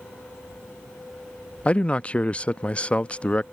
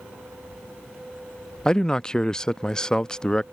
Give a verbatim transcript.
I do not care to set myself to direct